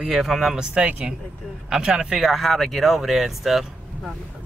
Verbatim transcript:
here, if I'm not mistaken. I'm trying to figure out how to get over there and stuff.